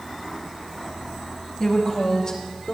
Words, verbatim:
They were called